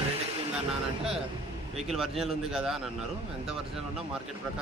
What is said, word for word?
Rate ఎక్కువ ఉందన్నా అంటే వెహికల్ ఒరిజినల్ ఉంది కదా అని అన్నారు. ఎంత ఒరిజినల్ ఉన్నా మార్కెట్ ప్రకారం